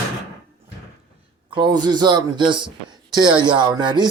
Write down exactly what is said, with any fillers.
close this up and just tell y'all. Now, this